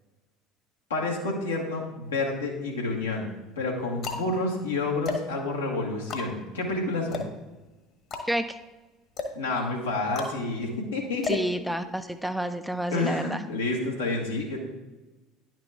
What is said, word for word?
Parezco tierno, verde y gruñón, pero con burros y ogros hago revolución. ¿Qué película soy? Shrek. No, muy fácil. Sí, está fácil, está fácil, está fácil, la verdad. Listo, está bien, sí.